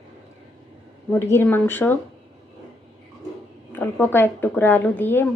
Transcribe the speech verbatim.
মুরগির মাংস অল্প কয়েক টুকরা আলু দিয়ে